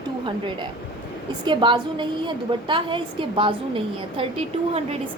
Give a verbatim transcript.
Two hundred है। इसके बाजू नहीं है, दुपट्टा है, इसके बाजू नहीं है। थर्टी टू हंड्रेड इसकी